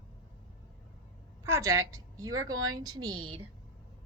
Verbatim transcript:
project, you are going to need